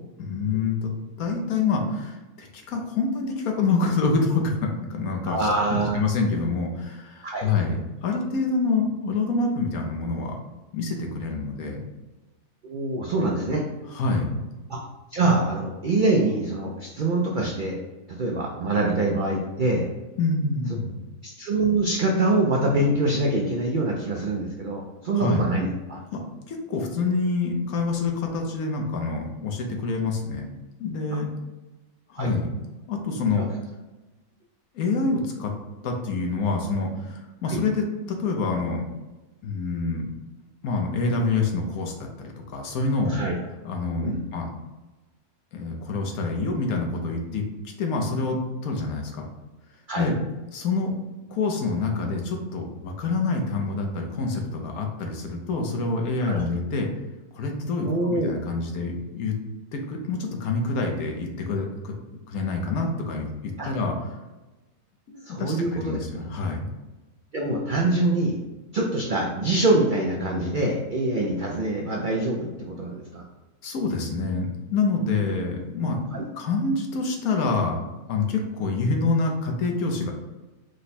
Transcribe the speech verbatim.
うーんと、大体、まあ、的確ほんとに的確なのかどうどうかかなのかはし知りああ。ませんけども、はい。はい。ある程度のロードマップみたいなものは見せてくれるので。おお、そうなんですね。はい。あ、じゃあ、あの、エーアイ にその質問とかして、例えば学びたい場合って、うんうんうそのん。質問の仕方をまた勉強しなきゃいけないような気がするんですけど、そんなこはい。とはないんですか？あ、結構普通に会話する形でなんかあの、教えてくれますね。あ、で、はい。はい。あとその、じゃあ、エーアイ を使ったっていうのは、その、ま、はい。それで例えばあの、うーん、まあ、あの、エーダブリューエス のコースだったりとか、そういうのをはい。あの、うん。まあ、ええ、これをしたらいいよみたいなことを言ってきて、まあ、それを取るじゃないですか。で、はい。そのコースの中でちょっとわからない単語だったり、コンセプトがあったりすると、それを エーアイ はい。に入れて、これってどういうおことみたいお。な感じで言ってくもうちょっと噛み砕いて言ってくれくくれないかなとか言ったあ、ら、出してくそういうれるんですよ。ことですか。はい。じゃあもう単純に、ちょっとした辞書みたいな感じで エーアイ に尋ねれば大丈夫ってことなんですか？そうですね。なので、まあ、はい。感じとしたら、あの、結構有能な家庭教師が